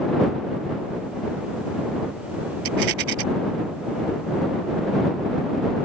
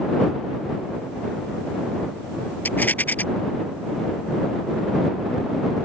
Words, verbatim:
(no speech)